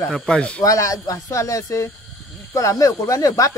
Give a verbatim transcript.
La page. Voilà, soit là c'est quand la mère qu'on va ne pas